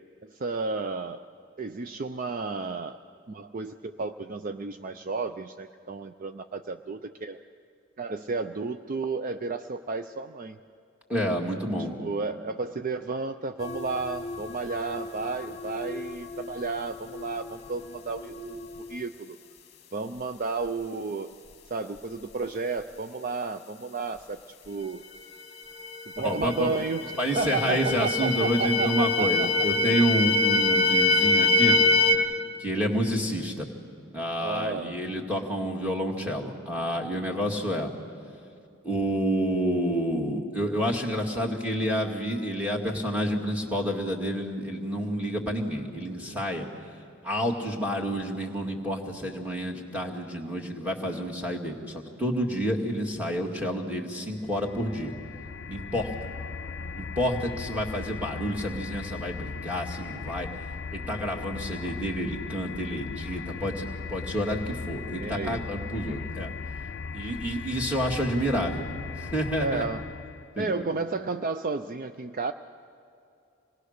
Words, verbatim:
Essa existe uma, uma coisa que eu falo para os meus amigos mais jovens, né, que estão entrando na fase adulta, que é, cara, ser adulto é virar seu pai e sua mãe. É, muito bom. Tipo, é, é pra se levanta, vamos lá, vamos malhar, vai, vai trabalhar, vamos lá, vamos todos mandar o, o currículo, vamos mandar o, sabe, a coisa do projeto, vamos lá, vamos lá, sabe, tipo... Ó, para encerrar esse assunto, eu vou te dizer uma coisa. Eu tenho um, um vizinho aqui que ele é musicista ah, e ele toca um violoncelo. Ah, e o negócio é, o, eu, eu acho engraçado que ele é, a vi, ele é a personagem principal da vida dele. Ele não liga para ninguém, ele ensaia altos barulhos, meu irmão, não importa se é de manhã, de tarde ou de noite, ele vai fazer um ensaio dele. Só que todo dia ele ensaia o cello dele cinco horas por dia. Não importa, não importa que você vai fazer barulho, se a vizinhança vai brigar, se não vai. Ele tá gravando o C D dele, ele canta, ele edita, pode ser, pode ser o horário que for, ele é tá cagando pros outros. É. E, e isso eu acho admirável. É. É, eu começo a cantar sozinho aqui em casa.